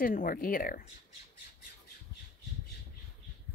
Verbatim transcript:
Didn't work either.